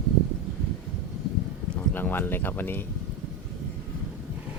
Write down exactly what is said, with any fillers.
รางวัลเลยครับวันนี้